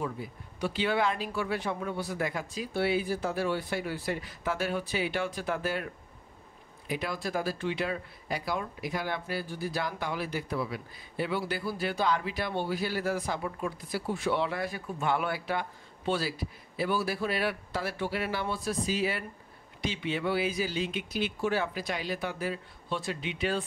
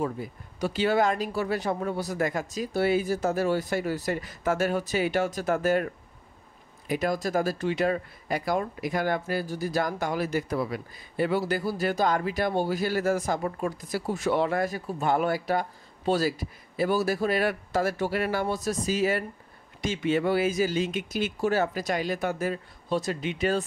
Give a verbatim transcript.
করবে। তো কিভাবে আর্নিং করবেন সম্পূর্ণ প্রসেস দেখাচ্ছি। তো এই যে তাদের ওয়েবসাইট ওয়েবসাইট তাদের হচ্ছে এটা হচ্ছে তাদের এটা হচ্ছে তাদের টুইটার অ্যাকাউন্ট। এখানে আপনি যদি যান তাহলেই দেখতে পাবেন। এবং দেখুন যেহেতু আরবিটার্ম অফিসিয়ালি তাদের সাপোর্ট করতেছে, খুব অনায়াসে খুব ভালো একটা প্রজেক্ট। এবং দেখুন এরা তাদের টোকেনের নাম হচ্ছে সিএনটিপি। এবং এই যে লিঙ্কে ক্লিক করে আপনি চাইলে তাদের হচ্ছে ডিটেলস